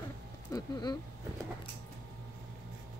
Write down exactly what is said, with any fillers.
Mm-mm.